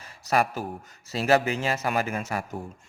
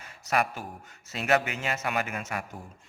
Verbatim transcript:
satu, sehingga B-nya sama dengan satu.